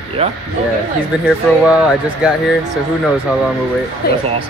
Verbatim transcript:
Yeah? Yeah, he's been here for a while. I just got here, so who knows how long we'll wait. That's awesome.